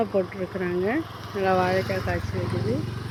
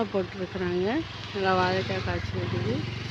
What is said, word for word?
போட்டிருக்கிறாங்க. நல்லா வாழைக்காய் காய்ச்சி வைக்குது.